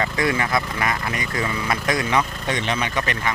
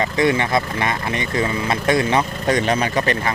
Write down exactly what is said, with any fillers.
ตื้นนะครับนะอันนี้คือมันตื้นเนาะตื้นแล้วมันก็เป็นทาง